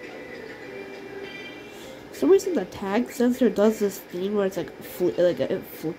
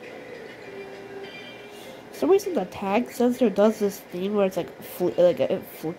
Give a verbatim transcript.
For some reason the tag sensor does this thing where it's like fl like it fl